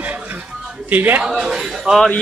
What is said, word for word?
ठीक है। और